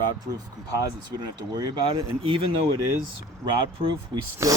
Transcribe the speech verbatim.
rod-proof composites, we don't have to worry about it. And even though it is rod-proof, we still